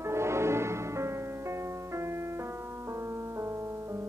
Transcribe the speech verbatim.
(no speech)